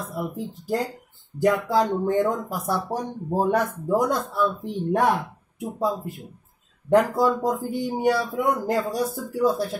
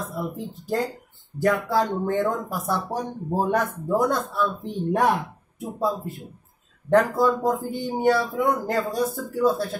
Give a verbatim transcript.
alfichke jaka numeron pasapon bolas donas alfila cupang piso. Dan kon porfidimia pero ne fagas subkiro sa